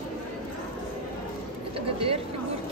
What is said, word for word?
Это ГДР фигурки.